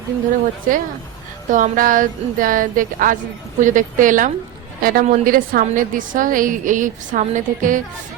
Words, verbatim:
দিন ধরে হচ্ছে। তো আমরা আজ পুজো দেখতে এলাম। এটা মন্দিরের সামনের দৃশ্য। এই এই সামনে থেকে